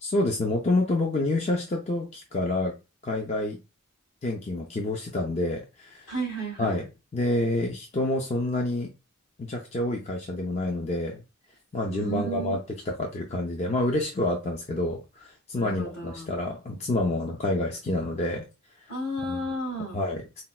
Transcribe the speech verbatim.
そうですね。もともと僕入社した時から海外転勤を希望してたんで、はいはいはい。はい。で、人もそんなにむちゃくちゃ多い会社でもないので、まあうー順番が回ん、ってきたかという感じで、まあ嬉しくはあったんですけど、妻にもなるほど。話したら、妻もあの海外好きなので、あのああ、はい。